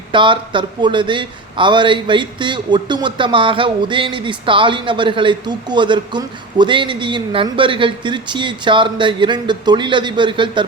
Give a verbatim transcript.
விட்டார். தற்பொழுது அவரை வைத்து ஒட்டுமொத்தமாக உதயநிதி ஸ்டாலின் அவர்களை தூக்குவதற்கும் உதயநிதியின் நண்பர்கள் திருச்சியை சார்ந்த இரண்டு தொழிலதிபர்கள்